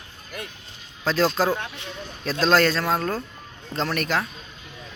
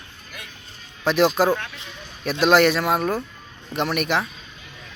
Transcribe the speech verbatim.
ప్రతి ఒక్కరు ఎద్దుల యజమానులు గమనిక.